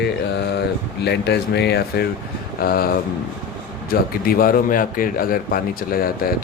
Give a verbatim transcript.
लेंटर्स में या फिर जो आपकी दीवारों में आपके अगर पानी चला जाता है